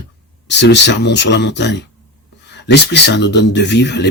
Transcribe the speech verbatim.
C'est le sermon sur la montagne. L'Esprit Saint nous donne de vivre les